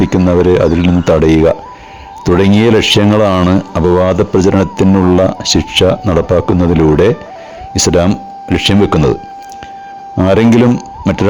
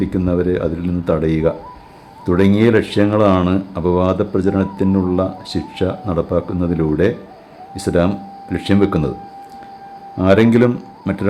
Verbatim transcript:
പ്പിക്കുന്നവരെ അതിൽ നിന്ന് തടയുക തുടങ്ങിയ ലക്ഷ്യങ്ങളാണ് അപവാദ പ്രചരണത്തിനുള്ള ശിക്ഷ നടപ്പാക്കുന്നതിലൂടെ ഇസ്ലാം ലക്ഷ്യം വെക്കുന്നത്. ആരെങ്കിലും മറ്റൊരാ